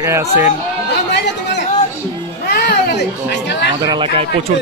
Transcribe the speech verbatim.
আছেন আমাদের এলাকায় প্রচুর